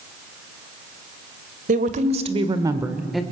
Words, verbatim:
They were things to be remembered and